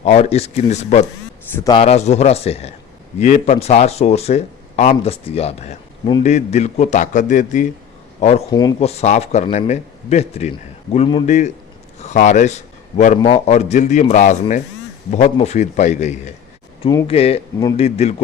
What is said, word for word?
और इसकी निस्बत सितारा ज़ोहरा से है। ये पंसार शोर से आम दस्तयाब है। मुंडी दिल को ताकत देती और खून को साफ करने में बेहतरीन है। गुलमुंडी खारिश, वर्मा और जल्दी अमराज में बहुत मुफीद पाई गई है। चूँकि मुंडी दिल को